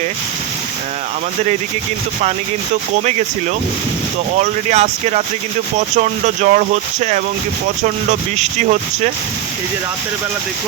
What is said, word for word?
আমাদের এদিকে কিন্তু পানি কিন্তু কমে গেছিল। তো অলরেডি আজকে রাত্রে কিন্তু প্রচণ্ড ঝড় হচ্ছে এবং কি প্রচণ্ড বৃষ্টি হচ্ছে। এই যে রাতের বেলা দেখুন